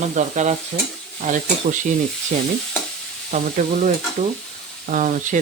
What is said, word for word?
দরকার আছে আর একটু কষিয়ে নিচ্ছি আমি। টমেটোগুলো একটু